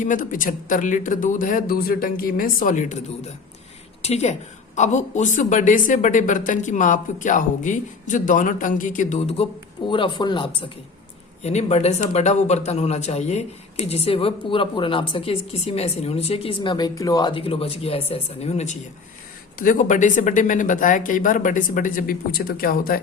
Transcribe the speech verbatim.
में तो पिछहत्तर लीटर दूध है, दूसरी टंकी में सौ लीटर दूध है, ठीक है। अब उस बड़े से बड़े बर्तन की माप क्या होगी जो दोनों टंकी के दूध को पूरा फुल नाप सके, यानी बड़े से बड़ा वो बर्तन होना चाहिए कि जिसे वह पूरा पूरा नाप सके। किसी में ऐसे नहीं होनी चाहिए कि इसमें अब एक किलो आधी किलो बच गया, ऐसा ऐसा नहीं होना चाहिए। तो देखो बड़े से बड़े मैंने बताया कई बार, बड़े से बड़े जब भी पूछे तो क्या होता है